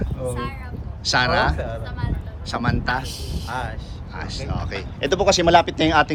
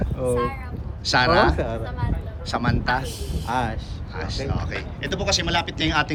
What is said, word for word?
Sarah po. Sarah? Samantha. Samantha? Ash. Ash, okay. Ito po kasi malapit na yung ating